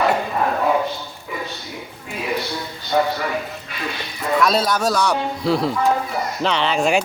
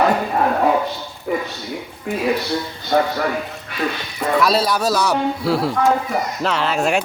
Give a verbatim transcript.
খালি লাভে লাভ না এক জায়গায়